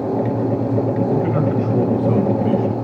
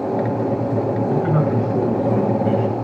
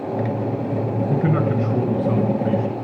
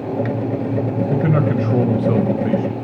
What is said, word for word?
Coconut control was on the